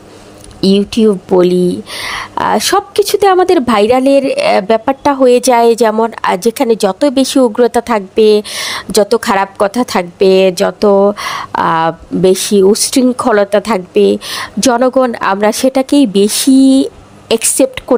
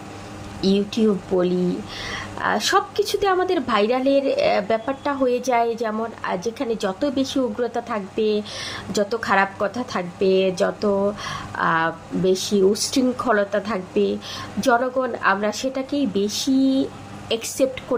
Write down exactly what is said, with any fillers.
YouTube বলি, সব কিছুতে আমাদের ভাইরালের ব্যাপারটা হয়ে যায়। যেমন যেখানে যত বেশি উগ্রতা থাকবে, যত খারাপ কথা থাকবে, যত বেশি উচ্ছৃঙ্খলতা থাকবে, জনগণ আমরা সেটাকেই বেশি অ্যাকসেপ্ট